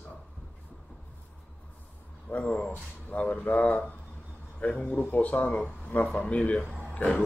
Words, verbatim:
Bueno, la verdad es un grupo sano, una familia que